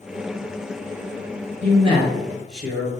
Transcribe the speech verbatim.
You met, Shira.